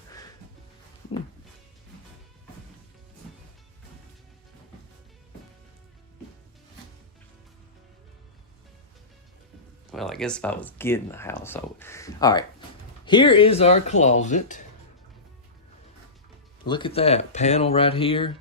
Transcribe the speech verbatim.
Well, I guess if I was getting the house, I would. All right, here is our closet. Look at that panel right here.